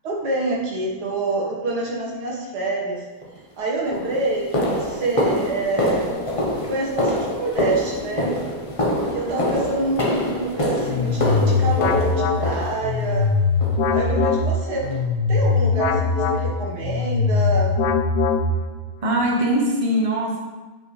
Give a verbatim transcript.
Tô bem aqui, tô, tô planejando as minhas férias. Aí eu lembrei que você é, conhece bastante o Nordeste, né? E eu tava pensando num lugar assim, de, de calor, de praia. Aí eu lembrei de você. Tem algum lugar assim que você me recomenda? Ai, tem sim, nossa.